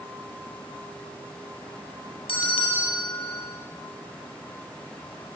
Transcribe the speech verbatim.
(no speech)